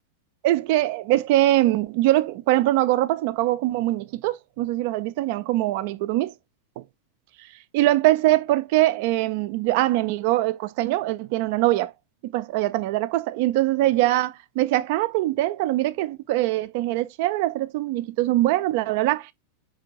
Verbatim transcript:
Es que, es que yo, lo, por ejemplo, no hago ropa, sino que hago como muñequitos. No sé si los has visto, se llaman como amigurumis. Y lo empecé porque, eh, yo, ah, mi amigo eh, costeño, él tiene una novia. Y pues ella también es de la costa. Y entonces ella me decía, Kate, inténtalo, mira que eh, tejer es chévere, hacer estos muñequitos son buenos, bla, bla, bla.